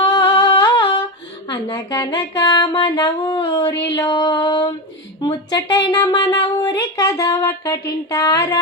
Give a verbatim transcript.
అనగనగా మన ఊరిలో ముచ్చటైన మన ఊరి కథ ఒకటింటారా.